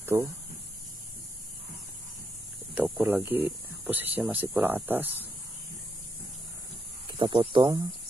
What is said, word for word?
Tuh. Kita ukur lagi, posisinya masih kurang atas. Kita potong